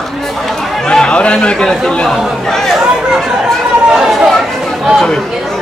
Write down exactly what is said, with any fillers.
Bueno, ahora no hay que decirle nada.